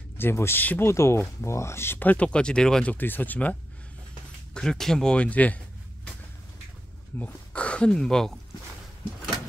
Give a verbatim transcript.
이제 뭐 십오 도, 뭐 십팔 도까지 내려간 적도 있었지만 그렇게 뭐 이제 뭐 큰 뭐